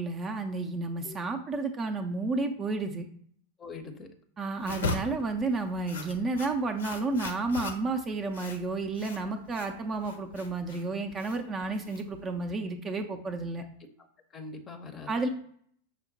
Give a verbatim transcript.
இல்ல அந்த இ நம்ம சாப்பிடுறதுக்கான மூடே போயிடுது. போயிடுது. ஆ அதனால வந்து நம்ம என்னதான் பண்ணாலும், நாம அம்மா செய்ற மாரியோ, இல்ல நமக்கு அத்தை, மாமா குடுக்குற மாதிரியோ, என் கணவருக்கு நானே செஞ்சு குடுக்குற மாதிரி இருக்கவே போப்போறதில்ல. கண்டிப்பா, கண்டிப்பா வராது. அதில்